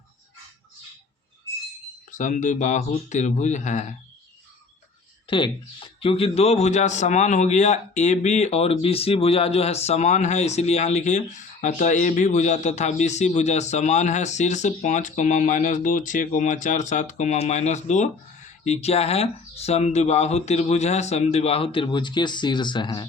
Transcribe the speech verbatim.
समद्विबाहु त्रिभुज है। ठीक, क्योंकि दो भुजा समान हो गया, ए बी और बी सी भुजा जो है समान है, इसलिए यहाँ लिखे। अतः ए बी भुजा तथा बी सी भुजा समान है। शीर्ष पाँच कोमा माइनस दो, छः कोमा चार, सात कोमा माइनस दो, ये क्या है? समद्विबाहु त्रिभुज है, समद्विबाहु त्रिभुज के शीर्ष है।